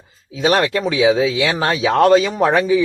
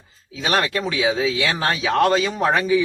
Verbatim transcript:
இதெல்லாம் வைக்க முடியாது. ஏன்னா யாவையும் வழங்கு